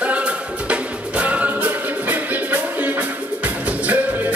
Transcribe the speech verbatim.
Tell me